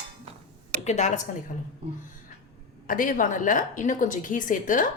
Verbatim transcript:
Okay, தாராஸ்கந்தி காலம். அதே வானல்ல இன்னும் கொஞ்சம் கீ சேர்த்து